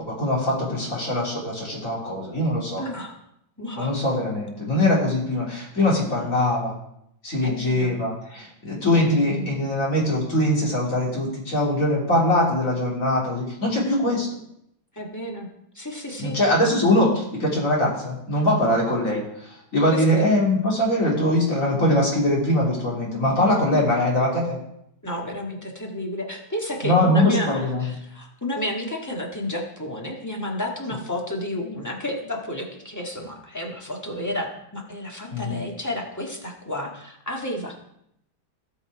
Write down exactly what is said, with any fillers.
o qualcuno ha fatto per sfasciare la, so- la società o cosa, io non lo so, non lo so veramente, non era così prima, prima si parlava, si leggeva, eh, tu entri in- nella metro, tu inizi a salutare tutti, ciao, buongiorno, e parlate della giornata, così. Non c'è più questo. È vero. Sì, sì, Non sì. c'è adesso se uno gli piace una ragazza, non va a parlare con lei, gli va a Come dire: scrive? "Eh, posso avere il tuo Instagram?" E poi le va a scrivere prima virtualmente, ma parla con lei, ma è davanti a te. No, veramente terribile. Pensa che No, il una mondo si mia parla. una mia amica che è andata in Giappone mi ha mandato una Sì. foto di una che dopo gli ho ch chiesto: "Ma è una foto vera?" Ma e l'ha fatta Mh. lei. C'era questa qua, aveva